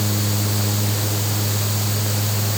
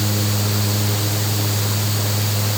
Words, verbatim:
(no speech)